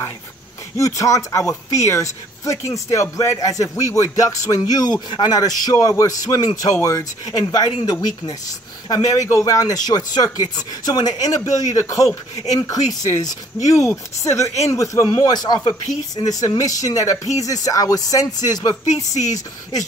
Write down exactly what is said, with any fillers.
You taunt our fears, flicking stale bread as if we were ducks when you are not a shore we're swimming towards, inviting the weakness. A merry-go-round that short circuits, so when the inability to cope increases, you slither in with remorse, offer peace in the submission that appeases our senses, but feces is